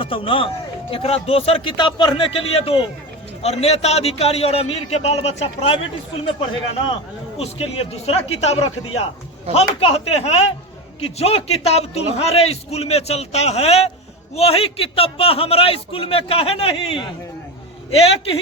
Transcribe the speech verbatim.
ना, एकरा दोसर किताब पढ़ने के लिए दो। और नेता अधिकारी और अमीर के बाल बच्चा प्राइवेट स्कूल में पढ़ेगा ना, उसके लिए दूसरा किताब रख दिया। हम कहते हैं कि जो किताब तुम्हारे स्कूल में चलता है वही किताब हमारा स्कूल में काहे नहीं। एक ही